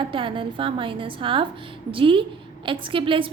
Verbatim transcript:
tan alpha minus half g x के place